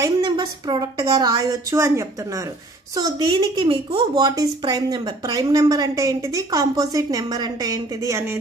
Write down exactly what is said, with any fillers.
Prime numbers ప్రోడక్ట్గా రాయొచ్చు అని చెప్తున్నారు. సో దీనికి మీకు what is prime number, prime number అంటే ఏంటిది, కాంపోజిట్ నెంబర్ అంటే ఏంటిది అనేది